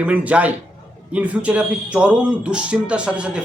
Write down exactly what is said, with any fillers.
payment যায়, in ফিউচারে আপনি চরম দুশ্চিন্তার সাথে সাথে